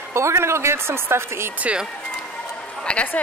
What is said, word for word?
But we're gonna go get some stuff to eat too. Like I said,